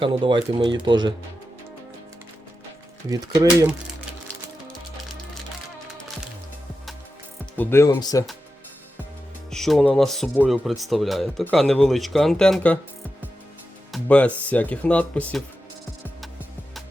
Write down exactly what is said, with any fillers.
Ну давайте ми її теж відкриємо. Подивимося, що вона у нас собою представляє. Така невеличка антенка, без всяких надписів.